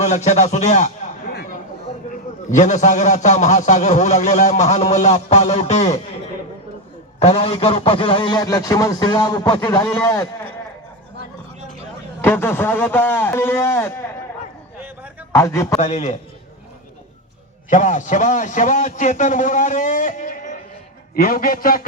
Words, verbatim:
लक्षात असू द्या, जनसागराचा महासागर होऊ लागलेला आहे। महान मल्ल आप्पा लवटे तनाईकर उपस्थित झालेले आहेत, लक्ष्मण श्रीराम उपस्थित झालेले आहेत, त्यांचं स्वागत आहे। आज दीप झालेली आहे। शबाश शबाश शबाश चेतन बोराडे योगेशचा